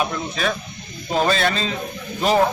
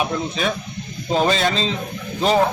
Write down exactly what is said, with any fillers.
આપેલું છે. તો હવે એની જો